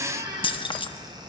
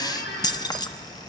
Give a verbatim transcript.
(no speech)